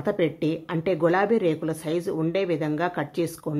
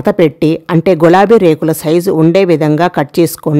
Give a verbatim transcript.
పెట్టి అంటే గులాబీ రేకుల సైజు ఉండే విధంగా కట్ చేసుకోండి.